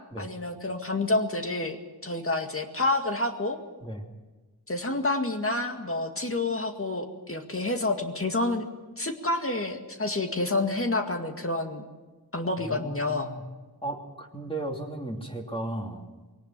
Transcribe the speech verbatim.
네. 아니면 그런 감정들을 저희가 이제 파악을 하고 네. 이제 상담이나 뭐 치료하고 이렇게 해서 좀 개선 습관을 사실 개선해 나가는 그런 방법이거든요. 음. 아 근데요 선생님 제가